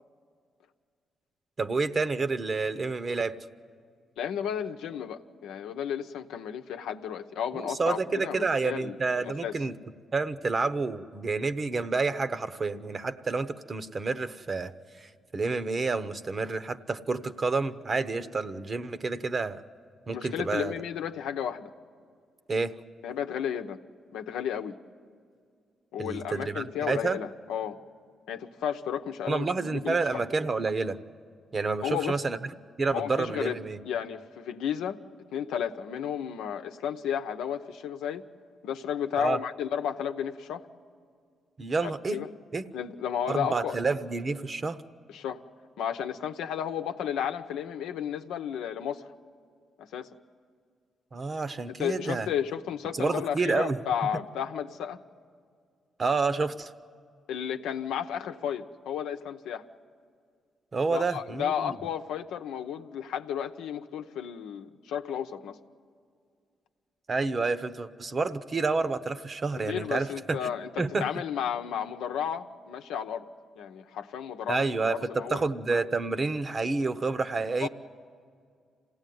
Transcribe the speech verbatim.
طب وايه تاني غير الام ام اي لعبته؟ لعبنا بقى الجيم بقى، يعني وده اللي لسه مكملين فيه لحد دلوقتي، اه بص هو بنقطع ده كده فيها كده بس هي يعني انت ده الاساس. ممكن فاهم تلعبه جانبي جنب اي حاجه حرفيا، يعني حتى لو انت كنت مستمر في في الام ام اي او مستمر حتى في كرة القدم عادي قشطه، الجيم كده كده ممكن مشكله الام ام تبقى. اي دلوقتي حاجه واحده، ايه؟ هي بقت غاليه جدا، بقت غاليه قوي، والاماكن التدريبات فيها قليله بتاعتها. اه. يعني انت بتدفع اشتراك مش انا اقل من ملاحظ ان ستمية جنيه في فعلا الشهر. اماكنها قليله، يعني ما هو بشوفش مثلا بص، اماكن كتيره هو مفيش بتدرب الام ام غير اي. يعني في في الجيزه اتنين تلاته منهم، آه، اسلام سياحه دوت في الشيخ زايد، ده الاشتراك بتاعه معدي اه. ال اربعة آلاف جنيه في الشهر. يا حاجه نهار كده. ايه ايه؟ ده ما هو ده اقوى. اربعة آلاف جنيه في الشهر؟ في الشهر. ما عشان اسلام سياحه ده هو بطل العالم في الام ام اي بالنسبه ل- لمصر اساسا. اه عشان انت كده. شفت شفت بس مسلسل برضه الجوله كتير الاخيره قوي. بتاع بتاع احمد السقا، اه اه شفت. اللي كان معاه في اخر فايت هو ده اسلام سياحه. هو ده ده ده مم. اقوى فايتر موجود لحد دلوقتي، ممكن تقول في الشرق الاوسط مثلا. ايوه ايوه فهمت، بس برضه كتير قوي اربعة آلاف في الشهر يعني كتير، انت بس عارف. انت انت بتتعامل مع مع مدرعه ماشيه على الارض، يعني حرفيا مدرعه مش ايوه أيوة، مدرعه فانت صناعيه. بتاخد تمرين حقيقي وخبره حقيقيه.